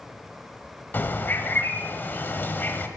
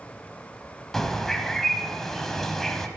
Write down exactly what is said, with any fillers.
(no speech)